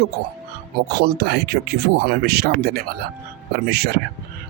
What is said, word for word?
को वो खोलता है क्योंकि वो हमें विश्राम देने वाला परमेश्वर है।